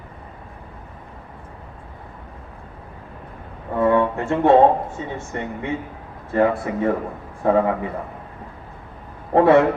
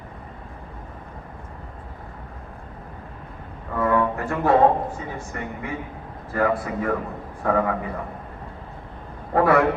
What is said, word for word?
어, 배정고 신입생 및 재학생 여러분 사랑합니다. 오늘